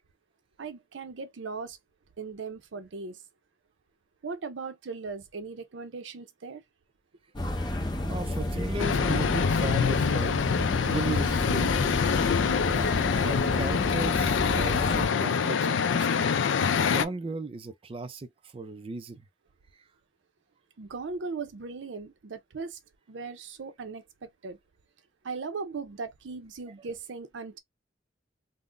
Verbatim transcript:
I can get lost in them for days. What about thrillers? Any recommendations there? Uh, for thrillers, I'm a big fan of uh, Denis Villeneuve. Uh, the characters are fantastic. Gone Girl is a classic for a reason. Gone Girl was brilliant. The twists were so unexpected. I love a book that keeps you guessing until